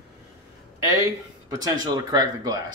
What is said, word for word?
A, potential to crack the glass.